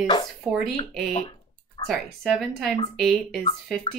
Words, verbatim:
is forty-eight. Sorry, seven times eight is fifty.